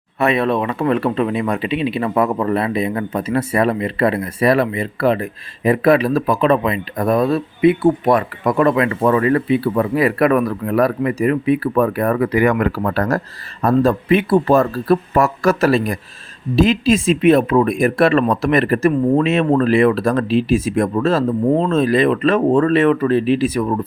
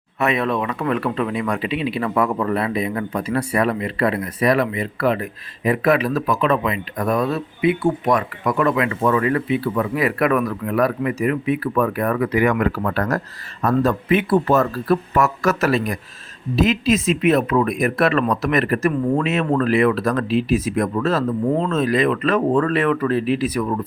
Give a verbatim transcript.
Hi hello வணக்கம் welcome to Vinay marketing. இன்றைக்கி நான் பார்க்க போகிற லேண்டு எங்கன்னு பார்த்தீங்கன்னா சேலம் ஏற்காடுங்க. சேலம் ஏற்காடு ஏற்காடுலேருந்து பக்கோடா பாயிண்ட், அதாவது பீக்கு பார்க். பக்கோடா பாயிண்ட் போகிற வழியில் பீக்கு பார்க்குங்க. ஏற்காடு வந்திருக்குங்க, எல்லாருக்குமே தெரியும். பீக்கு பார்க் யாருக்கும் தெரியாமல் இருக்க மாட்டாங்க. அந்த பீக்கு பார்க்குக்கு பக்கத்துலைங்க டிடிசிபி அப்ரூவ்டு. ஏற்காடில் மொத்தமே இருக்கிறது மூணே மூணு லே அவுட்டு தாங்க டிடிசிபி அப்ரூவ்டு. அந்த மூணு லே அவுட்டில் ஒரு லே அவுட்டுடைய டிடிசி அப்ரூவ்டு